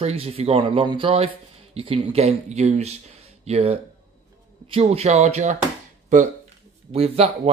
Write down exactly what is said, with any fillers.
batteries if you go on a long drive. You can again use your dual charger, but with that one